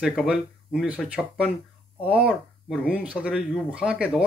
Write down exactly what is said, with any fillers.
से कबल उन्नीस सौ छप्पन और मरहूम सदर अयूब खां के दौर